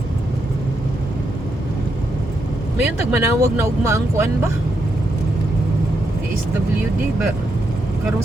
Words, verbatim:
Mayon tag manawag na ugma ang kuan ba? T S W D ba?